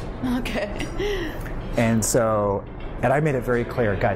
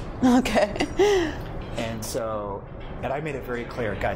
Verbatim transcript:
Okay. And so, and I made it very clear, guys,